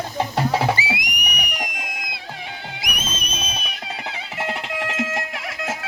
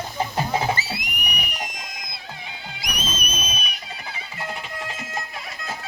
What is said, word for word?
(no speech)